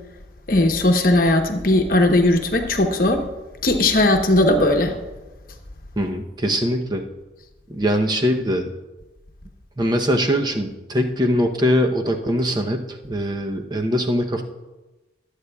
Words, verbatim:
e, sosyal hayatı bir arada yürütmek çok zor. Ki iş hayatında da böyle. Hı hı, kesinlikle. Yani şey de mesela şöyle düşün. Tek bir noktaya odaklanırsan hep e, eninde sonunda